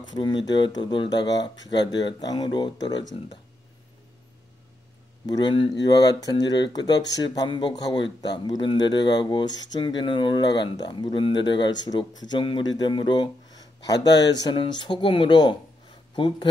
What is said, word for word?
구름이 되어 떠돌다가 비가 되어 땅으로 떨어진다. 물은 이와 같은 일을 끝없이 반복하고 있다. 물은 내려가고 수증기는 올라간다. 물은 내려갈수록 구정물이 되므로 바다에서는 소금으로 부패